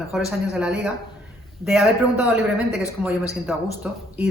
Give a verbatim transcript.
mejores años de la liga, de haber preguntado libremente, que es como yo me siento a gusto, y